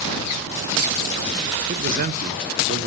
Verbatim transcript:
It was empty.